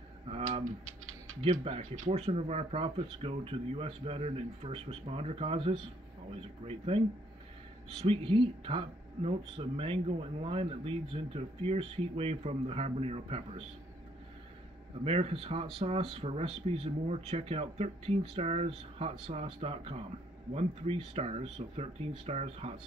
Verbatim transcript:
Um, give back. A portion of our profits go to the U S veteran and first responder causes. Always a great thing. Sweet heat, top notes of mango and lime that leads into a fierce heat wave from the habanero peppers. America's hot sauce. For recipes and more, check out thirteen stars hot sauce dot com. One three stars, so thirteen stars hot sauce.